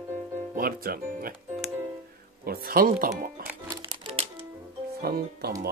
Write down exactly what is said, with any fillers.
まるちゃんのね、これさん玉。さん玉